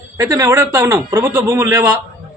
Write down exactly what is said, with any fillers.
అయితే మేము ఎవడెత్తా ఉన్నాం, ప్రభుత్వ భూములు లేవా,